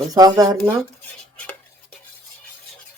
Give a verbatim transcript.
ഒരു സാധാരണ